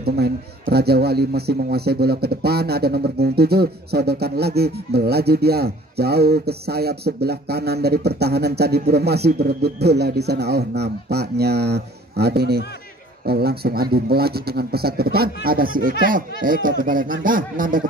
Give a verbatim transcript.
Pemain Raja Wali masih menguasai bola ke depan. Ada nomor tujuh, sodorkan lagi, melaju dia jauh ke sayap sebelah kanan dari pertahanan Candipuro, masih berebut bola di sana. Oh, nampaknya ada ini. Oh, langsung Andi melaju dengan pesat ke depan. Ada si Eko, Eko kepada Nanda, Nanda ke